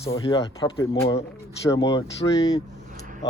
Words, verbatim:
So here I probably more share more tree.